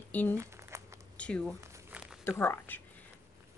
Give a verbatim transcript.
into the crotch.